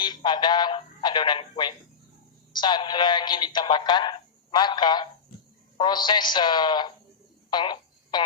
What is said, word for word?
pada adonan kue. Saat lagi ditambahkan, maka proses uh, peng